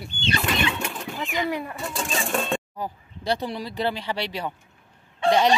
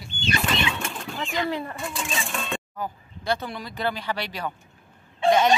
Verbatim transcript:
اهو ده ثمنمية جرام يا حبايبي اهو. ده